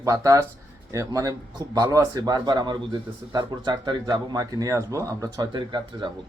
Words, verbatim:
বাতাস মানে খুব ভালো আছে, বারবার আমার বুঝাইতেছে। তারপর চার তারিখ যাব, মাকে নিয়ে আসবো, আমরা ছয় তারিখ রাত্রে যাবো।